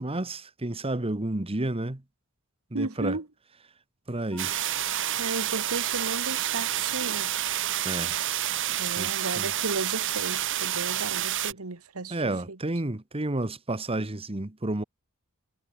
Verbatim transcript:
Mas, quem sabe algum dia, né? Dê pra, Uhum. pra ir. É importante não deixar de sonhar. É. É, agora filosofei. Foi bem legal, gostei da minha frase de É, ó, efeito. tem, tem umas passagens em promo